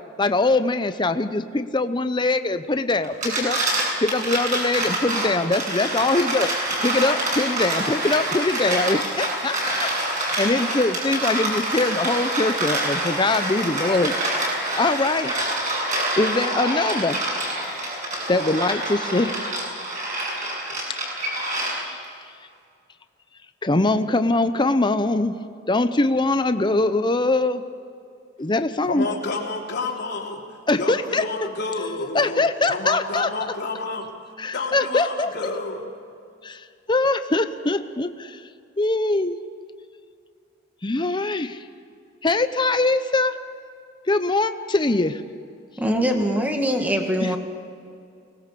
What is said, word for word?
like an old man shout. He just picks up one leg and put it down. Pick it up, pick up the other leg and put it down. That's that's all he does. Pick it up, put it down. Pick it up, put it down. And it, it seems like it just carried the whole church up. And for God be the glory. All right. Is there another that would like to share? Come on, come on, come on. Don't you want to go? Is that a song? Come on, come on, come on. Don't you want to go? Come on, come on, come on. Don't you want to go? All right. Hey, Taisha. Good morning to you. Good morning, everyone.